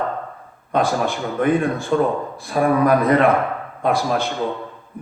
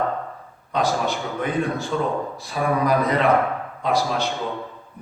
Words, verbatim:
말씀하시고 너희는 서로 사랑만 해라 말씀하시고